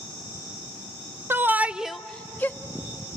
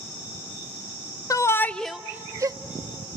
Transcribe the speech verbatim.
Who are you?